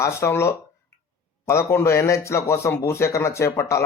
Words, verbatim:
రాష్ట్రంలో పదకొండు ఎన్హెచ్ల కోసం భూసేకరణ చేపట్టాలని